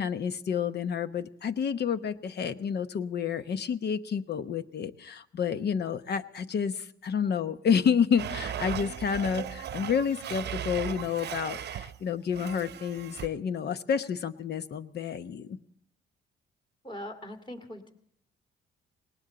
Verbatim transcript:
kind of instilled in her. But I did give her back the hat, you know, to wear, and she did keep up with it. But you know, I, I just I don't know. I just kind of I'm really skeptical, you know, about you know giving her things that you know, especially something that's of value. Well, I think we